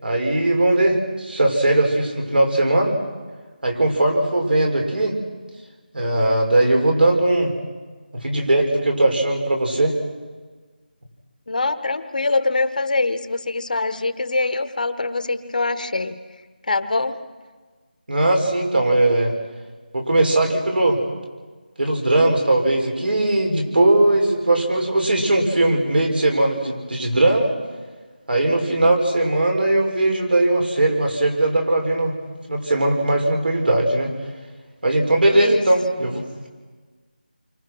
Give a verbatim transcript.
Aí, vamos ver se a série eu assisto no final de semana. Aí, conforme eu for vendo aqui, uh, daí eu vou dando um, um feedback do que eu tô achando para você. Não, tranquilo, eu também vou fazer isso. Vou seguir suas dicas e aí eu falo para você o que eu achei. Tá bom? Ah, sim, então. É... Vou começar aqui pelo, pelos dramas, talvez, aqui. Depois, eu acho que eu vou assistir um filme meio de semana de, de drama. Aí no final de semana eu vejo daí uma série. Uma série que dá pra ver no final de semana com mais tranquilidade, né? Mas então, beleza, então. Eu vou...